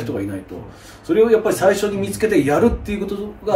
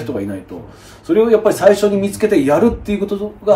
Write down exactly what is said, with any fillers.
人がいないと、それをやっぱり最初に見つけてやるっていうことが